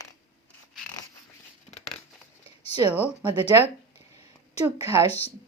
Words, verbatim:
So Mother Duck took her